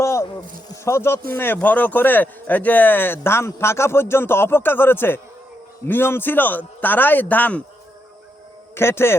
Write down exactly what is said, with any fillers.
সযত্নে বড় করে এই যে ধান পাকা পর্যন্ত অপেক্ষা করেছে, নিয়ম ছিল তারাই ধান খেটে